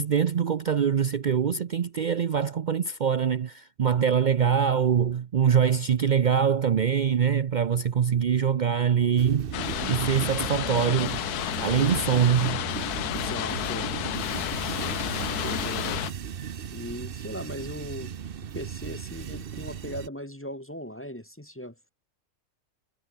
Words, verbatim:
dentro do computador do C P U, você tem que ter ali vários componentes fora, né? Uma tela legal, um joystick legal também, né? Para você conseguir jogar ali e ser satisfatório, além do som, né? Sim, entendi. E sei lá, mas o P C, assim, ele tem uma pegada mais de jogos online, assim, você já